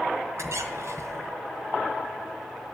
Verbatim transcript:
(no speech)